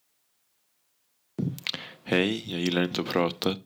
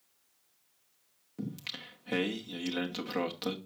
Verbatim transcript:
Hej, jag gillar inte att prata.